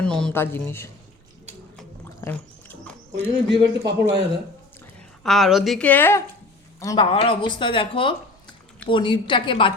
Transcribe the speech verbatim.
নোনতা জিনিস। ওই জন্য বিয়ে বাড়িতে পাপড় ভাজা দেয়। আর ওদিকে বাবার অবস্থা দেখো, পনিরটাকে